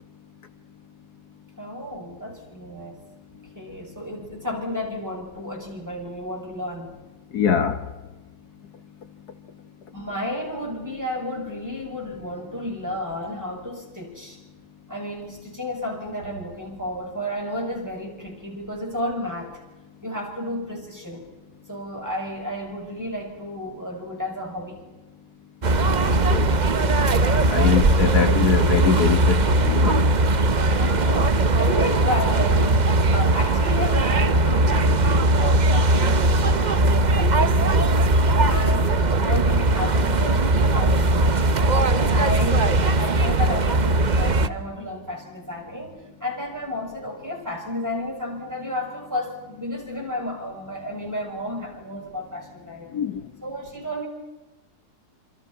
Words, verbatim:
Oh, that's really nice. Okay, so it's, it's something that you want to achieve, I know you want to learn. Yeah. Mine would be I would really would want to learn how to stitch. I mean, stitching is something that I'm looking forward for. I know it is very tricky because it's all math. You have to do precision. So I I would really like to uh, do it as a hobby. I mean, that is a very delicate topic. Right. Uh, actually, it is very tricky because uh, you have to stitch different pieces and you don't really have the safety first. So I I know that I want to do it. I want to learn fashion designing. And then my mom said, okay, fashion designing is something that you have to first, because even my, mo- uh, my I mean, my mom ha- knows about fashion designing. So she told me